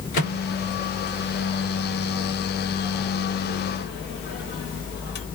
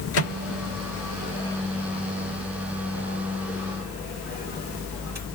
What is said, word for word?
(no speech)